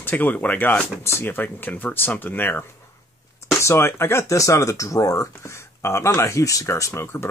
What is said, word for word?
take a look at what I got and see if I can convert something there. So I, I got this out of the drawer. Uh, I'm not a huge cigar smoker, but